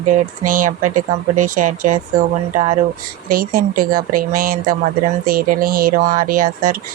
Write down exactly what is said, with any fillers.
డేట్స్ని ఎప్పటికప్పుడు షేర్ చేస్తూ ఉంటారు. రీసెంట్గా ప్రేమ ఎంత మధురం సీరియల్ హీరో ఆర్య సార్